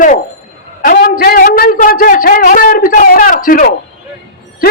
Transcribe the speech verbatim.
এবং যে অন্যায় করেছে সেই অন্যায়ের বিচার ওরা ছিল।